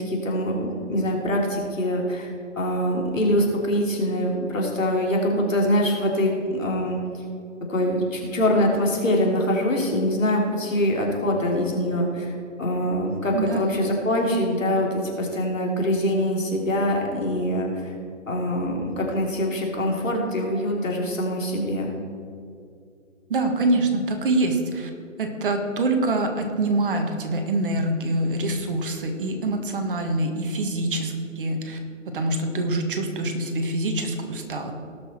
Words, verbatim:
какие-то, не знаю, практики э, или успокоительные. Просто я как будто, знаешь, в этой э, такой черной атмосфере нахожусь и не знаю пути отхода из нее. Э, как да. это вообще закончить, да, вот эти постоянно грызения себя и э, как найти вообще комфорт и уют даже в самой себе. Да, конечно, так и есть. Это только отнимает у тебя энергию, ресурсы и эмоциональные, и физические, потому что ты уже чувствуешь на себе физическую усталость.